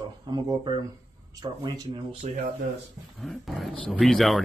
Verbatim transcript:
So I'm gonna go up there and start winching and we'll see how it does. All right. All right. So he's already